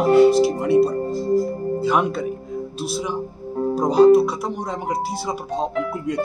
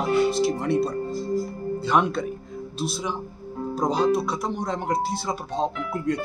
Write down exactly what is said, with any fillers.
उसकी वाणी पर ध्यान करें। दूसरा प्रभाव तो खत्म हो रहा है, मगर तीसरा प्रभाव बिल्कुल भी